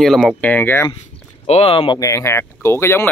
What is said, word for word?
như là một ngàn gram, ủa một ngàn hạt của cái giống này.